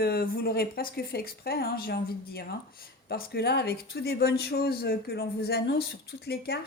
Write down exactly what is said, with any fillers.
Euh, vous l'aurez presque fait exprès, hein, j'ai envie de dire. Hein, parce que là, avec toutes les bonnes choses que l'on vous annonce sur toutes les cartes,